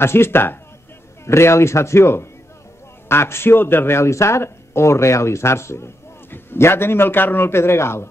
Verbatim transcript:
Així està. Realització. Acció de realitzar o realitzar-se. Ja tenim el carro en el Pedregal.